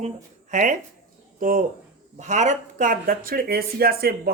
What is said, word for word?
है। तो भारत का दक्षिण एशिया से